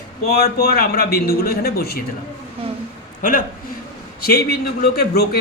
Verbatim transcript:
পর পর আমরা বিন্দুগুলো এখানে বসিয়ে দিলাম, হলো? সেই বিন্দুগুলোকে ব্রোকেন